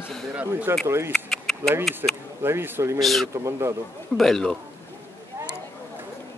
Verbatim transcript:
Tu intanto l'hai visto? L'hai visto? L'hai visto l'email che ti ho mandato? Bello!